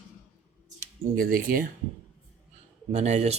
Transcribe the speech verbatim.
ये देखिए मैंने एडजस्ट